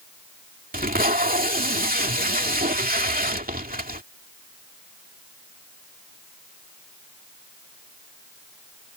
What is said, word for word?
(no speech)